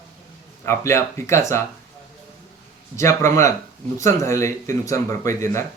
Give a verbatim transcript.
आपल्या पिकाचा ज्या प्रमाणात नुकसान झालेलं आहे ते नुकसान भरपाई देणार